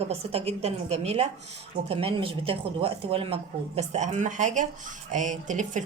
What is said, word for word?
بسيطة جدا وجميلة، وكمان مش بتاخد وقت ولا مجهود. بس اهم حاجة آه تلف